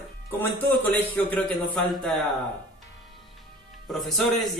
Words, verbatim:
como en todo colegio, creo que no falta profesores